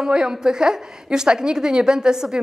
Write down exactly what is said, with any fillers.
moją pychę, już tak nigdy nie będę sobie